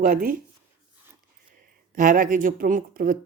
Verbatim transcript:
हुआ दी। धारा की जो प्रमुख प्रवृत्ति